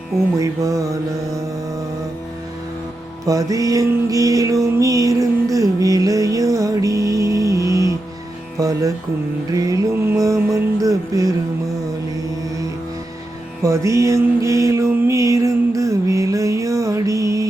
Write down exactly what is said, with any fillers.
உமைபாலா பதியெங்கிலும் இருந்து விளையாடி பல குன்றிலும் அமர்ந்த பெருமானே பதியெங்கிலும் இருந்து விளையாடி